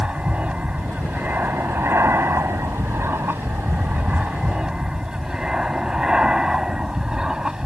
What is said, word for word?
(no speech)